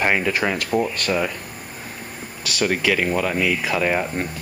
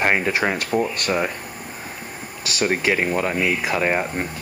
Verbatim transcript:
pain to transport, so just sort of getting what I need cut out and